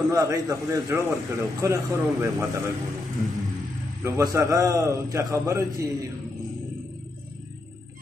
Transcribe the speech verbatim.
نو هغه د خپل زړه ور کړو خره خرول به ماته راغلو نو بس هغه چې خبره چې